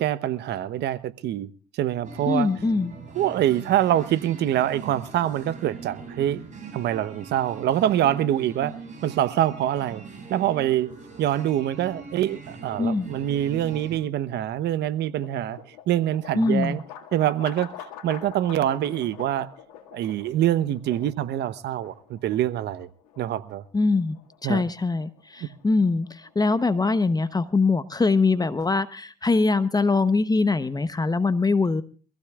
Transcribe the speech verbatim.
แก้ปัญหาไม่ได้สักที ใช่ไหมครับ เพราะอืว่า ม ๆ เพราะว่าไอ้ ถ้าเราคิดจริง ๆ แล้ว ไอ้ความเศร้ามันก็เกิดจาก เฮ้ย ทำไมเราถึงเศร้า เราก็ต้องย้อนไปดูอีกว่า มัน เราเศร้าเพราะอะไร แล้วพอไปย้อนดูมันก็ เฮ้ย อ่า แล้วอืม มันมีเรื่องนี้มีปัญหา เรื่องนั้นมีปัญหา เรื่องนั้นขัดแย้ง อืม ใช่ไหมครับ มันก็ มันก็ต้องย้อนไปอีกว่า ไอ้เรื่องจริง ๆ ที่ทำให้เราเศร้าอะ มันเป็นเรื่องอะไรเนาะครับเนาะ? อืม ใครับ ช่ ๆ อืม แล้วแบบว่าอย่างเงี้ยค่ะ คุณหมวกเคยมีแบบว่าพยายามจะลองวิธีไหนไหมคะ? แล้วมันไม่เวิร์ก